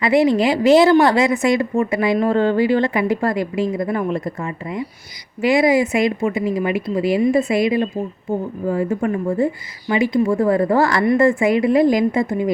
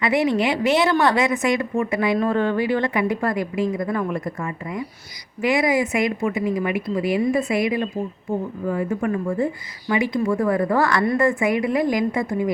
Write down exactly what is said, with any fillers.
அதே நீங்கள் வேறு மா வேறு சைடு போட்டு நான் இன்னொரு வீடியோவில் கண்டிப்பாக அது எப்படிங்கிறத நான் உங்களுக்கு காட்டுறேன். வேறு சைடு போட்டு நீங்கள் மடிக்கும்போது எந்த சைடில் போ போ இது பண்ணும்போது மடிக்கும்போது வருதோ அந்த சைடில் லென்த்தாக துணி